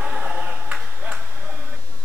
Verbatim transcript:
(no speech)